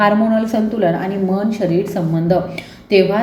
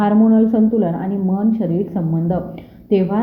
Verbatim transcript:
hormonal संतुलन आणि मन शरीर संबंध, तेव्हा